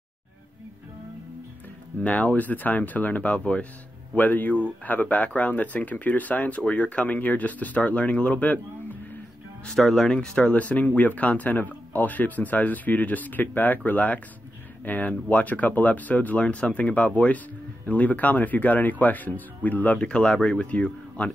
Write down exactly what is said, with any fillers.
Now is the time to learn about voice. Whether you have a background that's in computer science or you're coming here just to start learning a little bit, start learning, start listening. We have content of all shapes and sizes for you to just kick back, relax, and watch a couple episodes, learn something about voice, and leave a comment if you've got any questions. We'd love to collaborate with you on